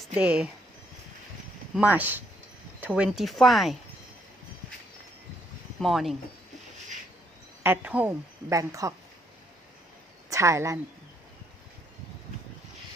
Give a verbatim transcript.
Day, March twenty-fifth morning at home, Bangkok, Thailand.